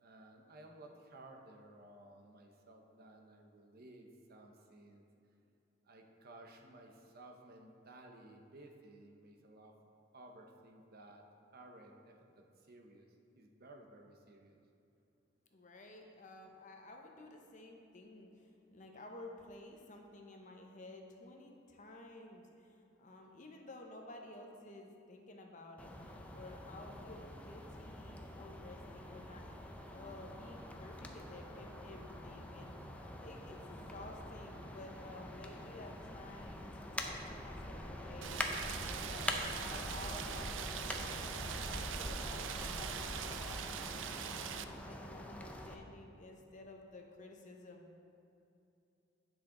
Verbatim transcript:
and I am a lot harder on myself than I release some scenes. I catch myself mentally busy with a lot of overthink that aren't even that serious. It's very, very serious. Right? Um, I, I would do the same thing. Like I would play something in my head twenty times, um, even though nobody else is thinking about it. But I'll feel guilty for resting or not or being perfect in ev- in everything. And it, it's exhausting, but um, lately I'm trying to talk to myself away. Um, I'll, I'll focus on understanding instead of the criticism.